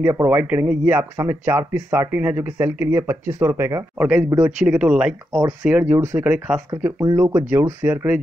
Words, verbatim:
Provide करेंगे। ये आपके सामने चार पीस साटिन है जो कि सेल के लिए पच्चीस सौ रुपए का। और गाइस वीडियो अच्छी लगे तो लाइक और शेयर जरूर से करें, खास करके उन लोगों को जरूर शेयर करें